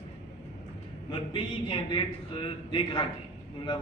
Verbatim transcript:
Notre pays vient d'être dégradé. Nous